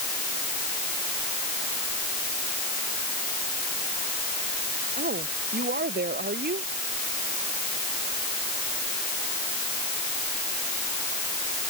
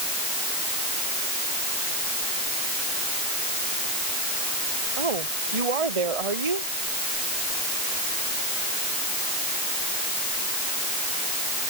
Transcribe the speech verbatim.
Oh, you are there, are you?